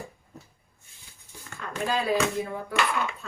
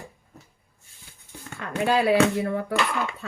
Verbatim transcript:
ขาดไม่ได้เลยยีโนโมโตะชอบท